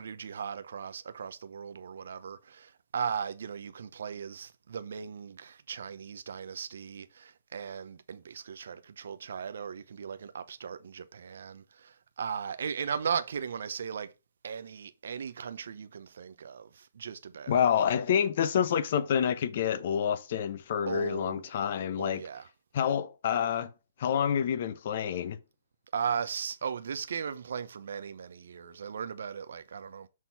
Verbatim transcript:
do jihad across across the world or whatever, uh, you know, you can play as the Ming Chinese dynasty and and basically just try to control China, or you can be like an upstart in Japan. Uh, and, and I'm not kidding when I say like any any country you can think of, just about. Well, I think this sounds like something I could get lost in for a very oh, long time. Like, yeah. how uh, how long have you been playing? Uh, oh, this game I've been playing for many, many years. I learned about it, like, I don't know,